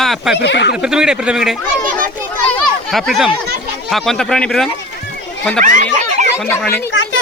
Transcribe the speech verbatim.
प्रीतम इकडे प्रीतम इकडे हा प्रीतम हा कोणता प्राणी प्रीतम कोणता प्राणी कोणता प्राणी